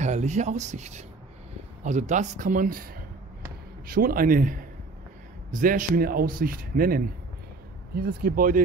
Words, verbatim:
herrliche Aussicht. Also das kann man schon eine sehr schöne Aussicht nennen. Dieses Gebäude